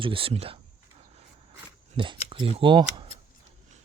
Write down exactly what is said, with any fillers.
주겠습니다. 네, 그리고